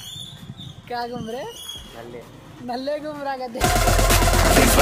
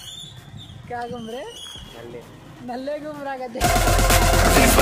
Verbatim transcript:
क्या घूम रहे? नल्ले नल्ले घूम रहा कहते।